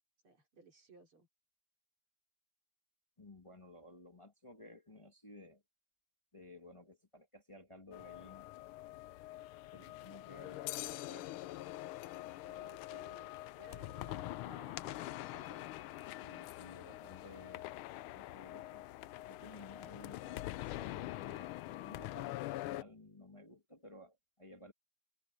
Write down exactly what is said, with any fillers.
O sea, delicioso. Mm, Bueno, lo, lo máximo que he comido así de, de, bueno, que se parezca así al caldo de gallina, sería como que eh, algo creo que mi madre, mi mamá, no me gusta, pero ahí aparece